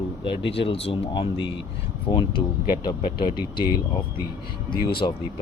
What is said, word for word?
the digital zoom on the phone to get a better detail of the views of the planet.